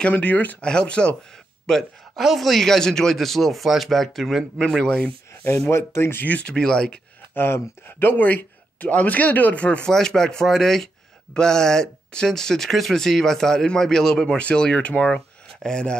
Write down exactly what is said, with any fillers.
coming to yours? I hope so. But hopefully you guys enjoyed this little flashback through mem memory lane and what things used to be like. Um, don't worry. I was going to do it for Flashback Friday, but since it's Christmas Eve, I thought it might be a little bit more sillier tomorrow. And uh,